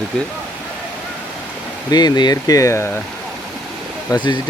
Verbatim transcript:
இருக்குது. இப்படியே இந்த இயற்கையை ரசிச்சுட்டு